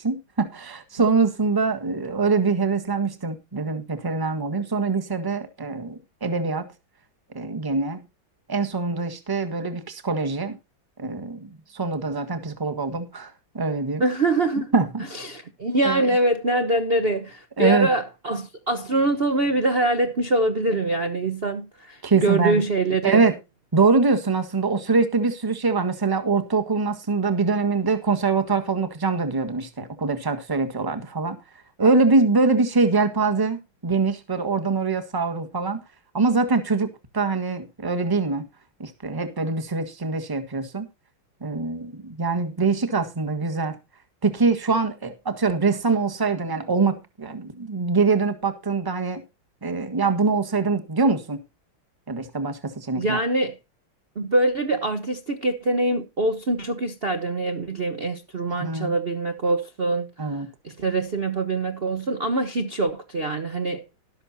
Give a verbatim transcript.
için. Sonrasında e, öyle bir heveslenmiştim. Dedim veteriner mi olayım? Sonra lisede e, edebiyat e, gene. En sonunda işte böyle bir psikoloji. E, Sonunda da zaten psikolog oldum. Öyle diyeyim. Yani E, evet, nereden nereye? Bir Evet, ara as- astronot olmayı bile hayal etmiş olabilirim, yani insan kesin gördüğü ben. şeyleri. Evet, doğru diyorsun aslında. O süreçte bir sürü şey var. Mesela ortaokulun aslında bir döneminde konservatuvar falan okuyacağım da diyordum işte. Okulda bir şarkı söyletiyorlardı falan. Öyle bir böyle bir şey yelpaze geniş böyle oradan oraya savrul falan. Ama zaten çocukta hani öyle değil mi? İşte hep böyle bir süreç içinde şey yapıyorsun. Ee, Yani değişik aslında güzel. Peki şu an e, atıyorum ressam olsaydın yani olmak yani geriye dönüp baktığında hani e, ya bunu olsaydım diyor musun? Ya da işte başka seçenekler. Yani böyle bir artistik yeteneğim olsun çok isterdim. Ne bileyim, enstrüman Ha, çalabilmek olsun, evet. işte resim yapabilmek olsun, ama hiç yoktu yani. Hani